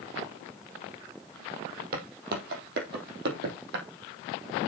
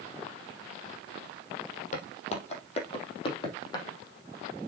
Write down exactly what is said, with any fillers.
(no speech)